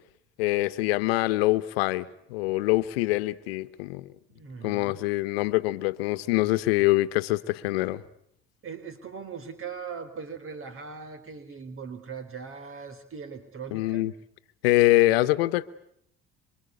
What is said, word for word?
Eh, se llama Lo-Fi o Low Fidelity, como, como así, nombre completo. No, no sé si ubicas este género. Es, es como música pues relajada que involucra jazz y electrónica. Mm, eh, haz de cuenta,